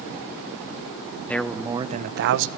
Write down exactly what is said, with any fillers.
There were more than a thousand.